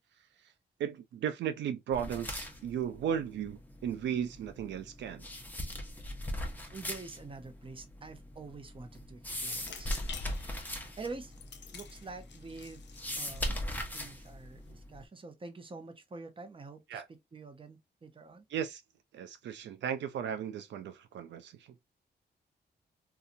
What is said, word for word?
It definitely broadens your worldview in ways nothing else can. Indo is another place I've always wanted to experience. Anyways, looks like we've uh, finished our discussion. So thank you so much for your time. I hope to Yeah. speak to you again later on. Yes, yes, Christian. Thank you for having this wonderful conversation.